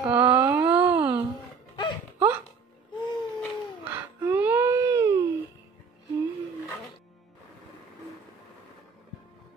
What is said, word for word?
아, 어? 음. 음.